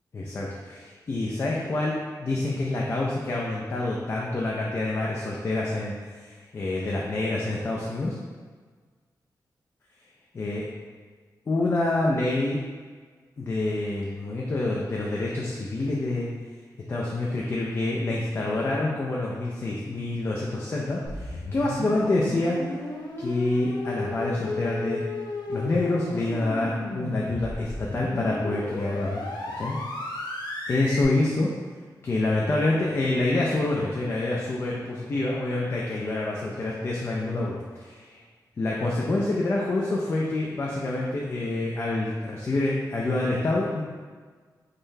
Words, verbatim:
Exacto. ¿Y sabes cuál dicen que es la causa que ha aumentado tanto la cantidad de madres solteras en, eh, de las negras en Estados Unidos? Eh, una ley del movimiento de, de los derechos civiles de Estados Unidos, que creo que la instauraron como en los mil seiscientos, mil novecientos sesenta, que básicamente decía que a las madres solteras de los negros le iban a dar una ayuda estatal para poder criar a los niños. ¿Sí? Eso hizo que lamentablemente eh, la idea es súper buena, ¿sí? La idea es súper positiva, obviamente hay que ayudar a las solteras, de eso no hay ninguna duda. La consecuencia que trajo eso fue que básicamente eh, al recibir ayuda del Estado